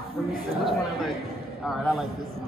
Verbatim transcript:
Let me see. Which one I like? All right, I like this one.